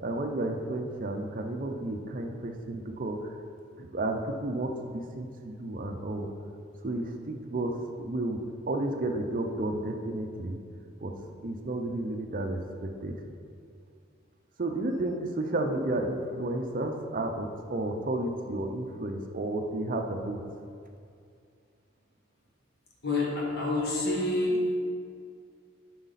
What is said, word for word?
And when you are influential, you can even be a kind person because uh, people want to listen to you and all. So a strict boss will always get the job done, definitely, but he's not really, really that respected. So do you think social media influencers have authority or influence, or they have the both? Well, I, I would say